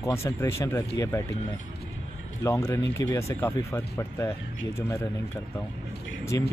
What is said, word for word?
Concentration रहती है batting में। लॉन्ग रनिंग की वजह से काफ़ी फ़र्क पड़ता है ये जो मैं रनिंग करता हूँ। जिम